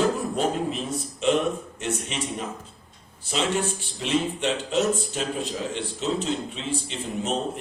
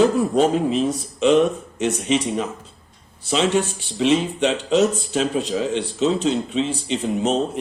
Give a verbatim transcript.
Global warming means Earth is heating up. Scientists believe that Earth's temperature is going to increase even more